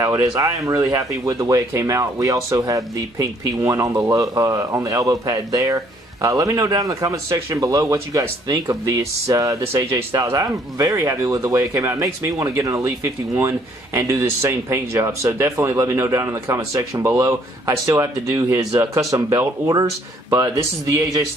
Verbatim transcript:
how it is. I am really happy with the way it came out. We also have the pink P one on the low, uh, on the elbow pad there. Uh, let me know down in the comments section below what you guys think of this uh, this A J Styles. I'm very happy with the way it came out. It makes me want to get an Elite fifty-one and do this same paint job. So definitely let me know down in the comments section below. I still have to do his uh, custom belt orders, but this is the A J Styles.